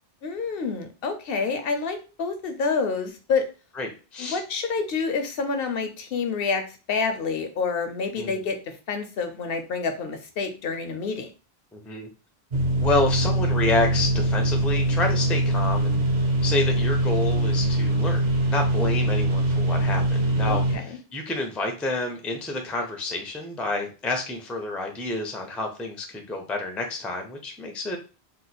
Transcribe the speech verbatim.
Mm, okay, I like both of those, but Great. what should I do if someone on my team reacts badly or maybe they get defensive when I bring up a mistake during a meeting? Mm-hmm. Well, if someone reacts defensively, try to stay calm and say that your goal is to learn, not blame anyone for what happened. Now, Okay. you can invite them into the conversation by asking further ideas on how things could go better next time, which makes it